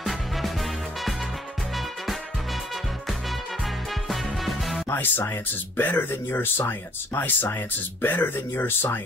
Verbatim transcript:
My science is better than your science. My science is better than your science.